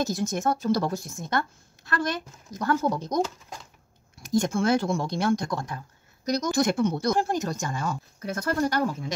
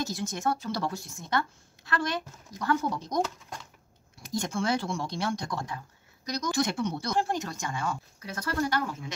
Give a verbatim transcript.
기준치에서 좀 더 먹을 수 있으니까 하루에 이거 한 포 먹이고 이 제품을 조금 먹이면 될 것 같아요. 그리고 두 제품 모두 철분이 들어있지 않아요. 그래서 철분을 따로 먹이는데